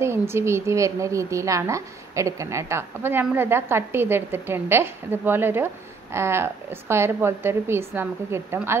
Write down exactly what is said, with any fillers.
Inch വീതി വരുന്ന രീതിയിലാണ് എടുക്കുന്നത് കേട്ടോ. അപ്പോൾ നമ്മളിതാ കട്ട് ചെയ്തെടുത്തിട്ടുണ്ട്. ഇതുപോലൊരു സ്ക്വയർ പോലത്തെ ഒരു പീസ് നമുക്ക് കിട്ടും. അത്